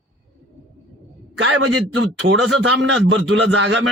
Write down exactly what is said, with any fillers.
काय म्हणजे तू थोडस थांब ना, बरं तुला जागा